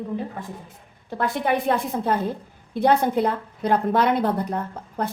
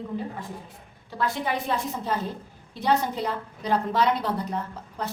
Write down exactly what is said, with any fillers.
गुणिले पाचशे चाळीस. तर पाचशे चाळीस ही अशी संख्या आहे की ज्या संख्येला जर आपण बाराने भाग घातला, पाचशे